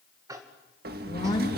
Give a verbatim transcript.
One.